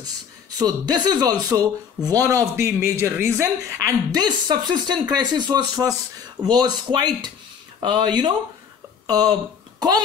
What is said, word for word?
So this is also one of the major reason, and this subsistence crisis was was was quite uh, you know uh,